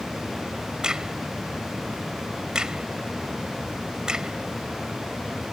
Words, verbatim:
(no speech)